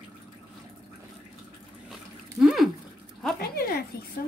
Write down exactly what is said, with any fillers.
Mmm, hot. I did not think so.